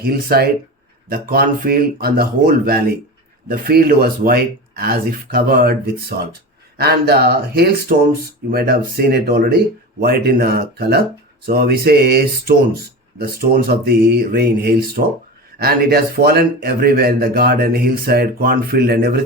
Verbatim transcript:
hillside, the cornfield, and the whole valley. The field was white as if covered with salt. And the hailstones, you might have seen it already, white in uh, color. So we say stones, the stones of the rain, hailstone. And it has fallen everywhere in the garden, hillside, cornfield, and everything.